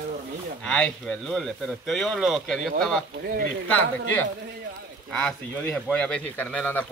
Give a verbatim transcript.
Ay, verlule, pero estoy yo lo que Dios estaba gritando aquí. Ah, sí, yo dije, voy a ver si el carnero anda por